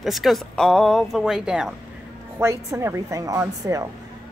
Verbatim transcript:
This goes all the way down. Plates and everything on sale.